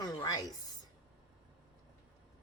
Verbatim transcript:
rice.